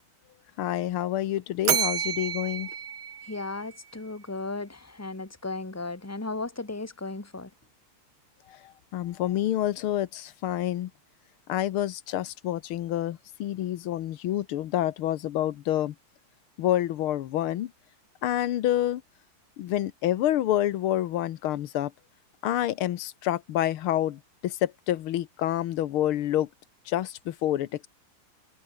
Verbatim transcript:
Hi, how are you today? How's your day going? Yeah, it's too good and it's going good. And how was the days going for? Um, for me also, it's fine. I was just watching a series on YouTube that was about the World War One, and uh, whenever World War One comes up, I am struck by how deceptively calm the world looked just before it